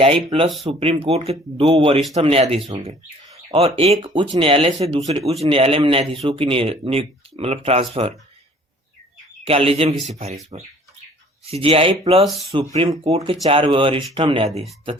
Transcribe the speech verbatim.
आई plus supreme court के दो वरिष्ठतम न्यायाधीश होंगे और एक उच्च न्यायालय से दूसरे उच्च न्यायालय में न्यायाधीशों की मतलब ट्रांसफर कॉलेजियम की सिफारिश पर। सीजेआई प्लस सुप्रीम कोर्ट के चार वरिष्ठतम न्यायाधीश तथा